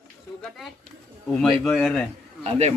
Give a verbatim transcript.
Sugat eh. Umay boy ere. Ande